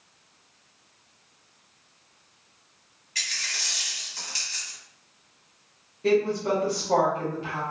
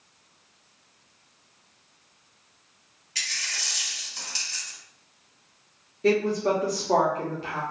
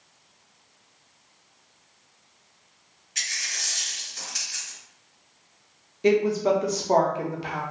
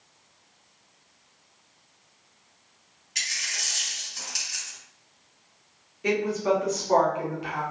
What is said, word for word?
It was about the spark and the power